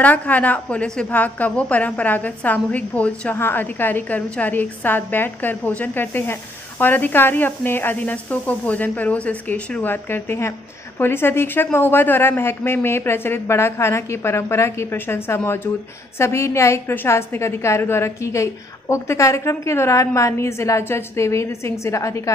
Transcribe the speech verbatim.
बड़ा खाना पुलिस विभाग का वो परंपरागत सामूहिक भोज जहां अधिकारी कर्मचारी एक साथ बैठकर भोजन करते हैं और अधिकारी अपने अधीनस्थों को भोजन परोस इसकी शुरुआत करते हैं। पुलिस अधीक्षक महोबा द्वारा महकमे में प्रचलित बड़ा खाना की परंपरा की प्रशंसा मौजूद सभी न्यायिक प्रशासनिक अधिकारियों द्वारा की गई। उक्त कार्यक्रम के दौरान माननीय जिला जज देवेंद्र सिंह, जिला अधिकारी